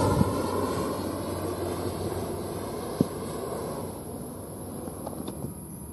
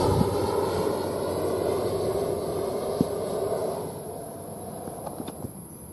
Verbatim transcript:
(no speech)